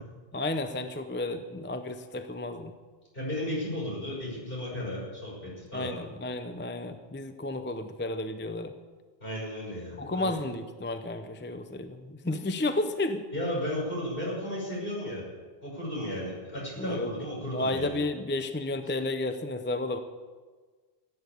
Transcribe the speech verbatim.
Aynen, sen çok öyle agresif takılmazdın. Ya benim ekip olurdu. Ekiple makara, sohbet falan. Aynen, aynen, aynen. Biz konuk olurduk arada videolara. Aynen öyle ya. Öyle. Okumazdın büyük ihtimal kanka, şey olsaydı. Bir şey olsaydı. Ya ben okurdum. Ben okumayı seviyorum ya. Okurdum yani. Açıktan Ya yok. okurdum, okurdum Ayda yani. bir beş milyon T L gelsin hesaba da